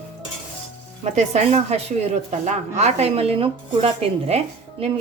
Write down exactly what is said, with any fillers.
ಮತ್ತು ಸಣ್ಣ ಹಸಿವು ಇರುತ್ತಲ್ಲ ಆ ಟೈಮಲ್ಲಿನೂ ಕೂಡ ತಿಂದರೆ ನಿಮಗೆ